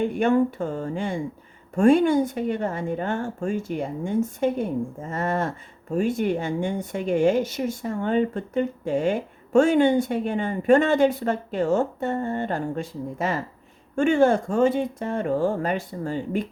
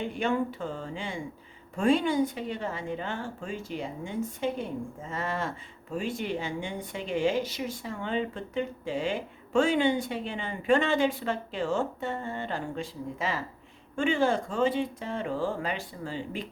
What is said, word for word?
영토는 보이는 세계가 아니라 보이지 않는 세계입니다. 보이지 않는 세계의 실상을 붙들 때 보이는 세계는 변화될 수밖에 없다라는 것입니다. 우리가 거짓자로 말씀을 믿